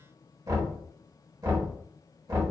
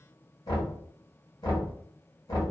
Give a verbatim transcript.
(no speech)